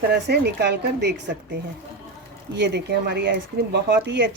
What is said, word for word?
तरह से निकाल कर देख सकते हैं। ये देखें हमारी आइसक्रीम बहुत ही अच्छी